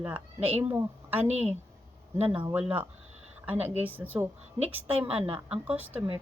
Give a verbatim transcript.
wala na imo ani na nawala ana guys. So next time ana ang customer